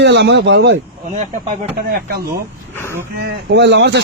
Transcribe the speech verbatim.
ভাই অনেক একটা প্রাইভেট কারে একটা লোক ওকে মোবাইল আমার